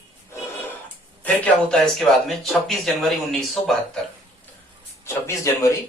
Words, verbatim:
फिर क्या होता है इसके बाद में छब्बीस जनवरी उन्नीस सौ बहत्तर, छब्बीस जनवरी